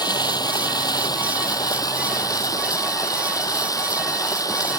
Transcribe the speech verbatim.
(no speech)